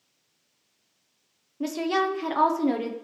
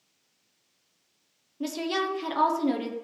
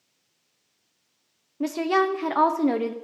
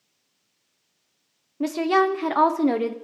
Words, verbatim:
Mister Young had also noted